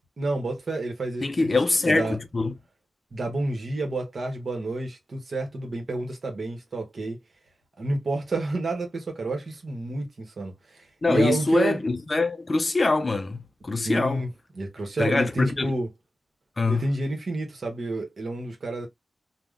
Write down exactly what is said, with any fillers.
Não, bota fé, ele faz Tem que, é o isso, tipo, certo, dá, tipo, dá bom dia, boa tarde, boa noite, tudo certo, tudo bem, pergunta se tá bem, se tá ok. Não importa nada da pessoa, cara. Eu acho isso muito insano. não, E é algo que isso é, eu. isso é crucial, mano. Crucial, Sim, e é tá crucial. E ele ligado? tem, Porque, tipo. Ele tem ah, dinheiro infinito, sabe? Ele é um dos caras.